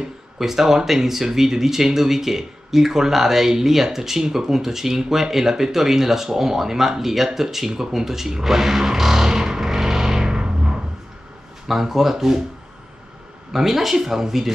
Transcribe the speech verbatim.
Questa volta inizio il video dicendovi che il collare è il Liat cinque punto cinque e la pettorina è la sua omonima Liat cinque punto cinque. Ma ancora tu? Ma mi lasci fare un video